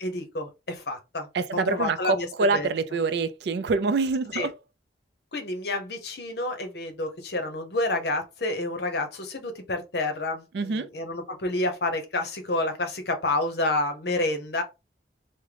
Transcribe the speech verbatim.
E dico: "È fatta, È ho stata proprio una trovato la mia coccola per le tue salvezza." orecchie in quel Sì. momento. Quindi mi avvicino e vedo che c'erano due ragazze e un ragazzo seduti per terra, mhmm, Mh-mh. erano proprio lì a fare il classico la classica pausa merenda